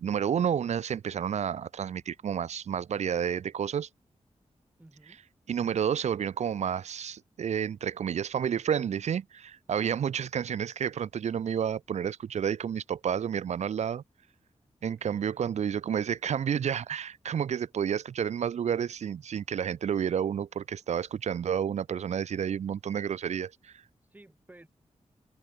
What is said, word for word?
número uno, unas se empezaron a, a transmitir como más, más variedad de, de cosas. Ujú. Y número dos, se volvieron como más, eh, entre comillas, family friendly, ¿sí? Había muchas canciones que de pronto yo no me iba a poner a escuchar ahí con mis papás o mi hermano al lado. En cambio, cuando hizo como ese cambio ya, como que se podía escuchar en más lugares sin, sin que la gente lo viera a uno porque estaba escuchando a una persona decir ahí un montón de groserías. Sí, pues